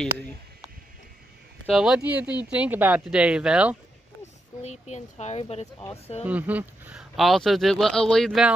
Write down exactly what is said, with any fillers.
Easy. So what do you, do you think about today, Val? I'm sleepy and tired, but it's awesome. Mm-hmm. Also, did, well, Val